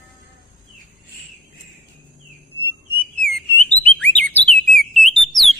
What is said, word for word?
(no speech)